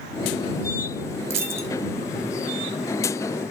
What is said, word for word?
(no speech)